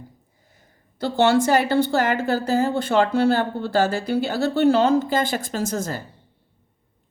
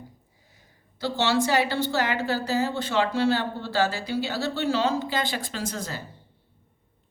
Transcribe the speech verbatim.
तो कौन से आइटम्स को ऐड करते हैं वो शॉर्ट में मैं आपको बता देती हूँ कि अगर कोई नॉन कैश एक्सपेंसेस है